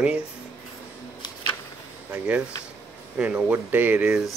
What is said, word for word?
twentieth, I guess. I don't know what day it is.